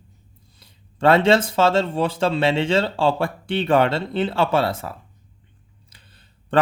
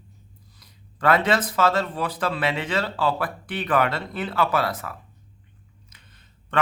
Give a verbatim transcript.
Pranjal's father was the manager of a tea garden in Upper Assam.